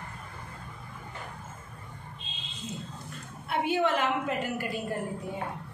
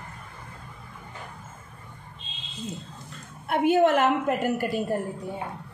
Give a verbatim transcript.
अब ये वाला हम पैटर्न कटिंग कर लेते हैं।